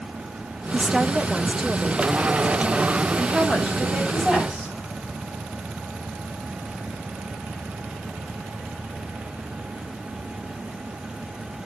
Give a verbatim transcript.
He started at once to obey the orders. And how much did they possess?